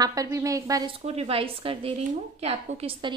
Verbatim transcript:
यहाँ पर भी मैं एक बार इसको रिवाइज कर दे रही हूँ कि आपको किस तरीके